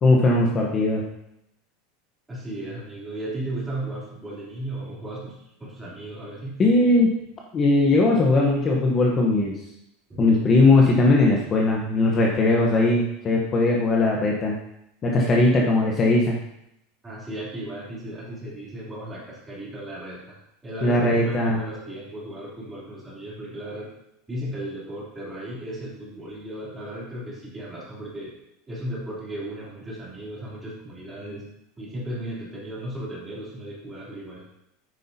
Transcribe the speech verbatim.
¿Cómo fueron los partidos? Así es, amigo. ¿Y a ti te gustaba jugar fútbol de niño o jugabas con tus, con tus amigos o algo así? Sí, y llegamos a jugar mucho fútbol con mis, con mis primos y también en la escuela, en los recreos ahí se podía jugar la reta, la cascarita como se dice, Así, aquí igual, así se, así se dice, jugamos la cascarita o la reta. Eh, La verdad la es que fueron muy reta. buenos tiempos jugar fútbol con los amigos, porque la verdad dicen que el deporte rey es el fútbol, y yo la verdad creo que sí tienen razón, porque es un deporte que une a muchos amigos, a muchas comunidades, y siempre es muy entretenido, no solo de verlo, sino de jugarlo igual.